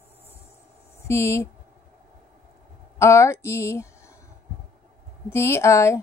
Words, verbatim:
C R E D I